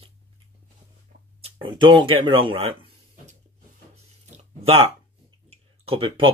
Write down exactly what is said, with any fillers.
Don't get me wrong, right? That could be probably